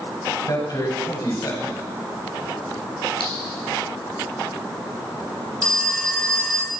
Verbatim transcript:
Chapter twenty-seven.